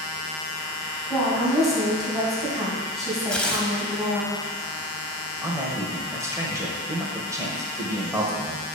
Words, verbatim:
Well, I'm listening to what's to come, she said calmly in her eye. I know, a stranger, you're not get a chance to be in Baltimore.